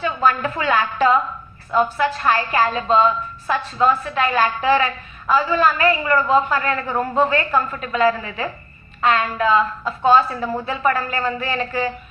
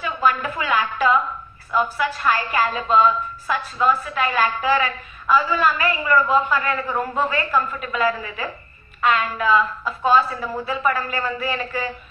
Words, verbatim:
a wonderful actor of such high caliber, such versatile actor, and அதுவும் இல்லாமல் எங்களோட work பண்ணுற எனக்கு ரொம்பவே கம்ஃபர்டபுளாக இருந்தது. அண்ட் அஃப்கோர்ஸ் இந்த முதல் படம்லேயே வந்து எனக்கு